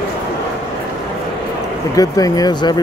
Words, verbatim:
The good thing is every